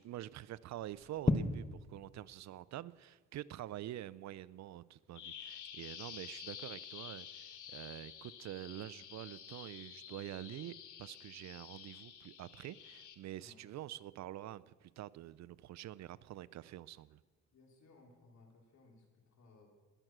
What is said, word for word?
Moi, je préfère travailler fort au début pour qu'au long terme ce soit rentable que travailler euh, moyennement toute ma vie. Et euh, non, mais je suis d'accord avec toi. euh, euh, écoute, euh, là, je vois le temps et je dois y aller parce que j'ai un rendez-vous plus après. Mais si tu veux, on se reparlera un peu plus tard de, de nos projets. On ira prendre un café ensemble. Bien sûr, on prendra un café, on discutera